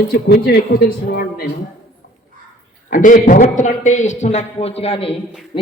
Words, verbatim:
కొంచెం కొంచెం ఎక్కువ తెలిసిన వాడిని నేను. అంటే పొగడ్తలు అంటే ఇష్టం లేకపోవచ్చు, కానీ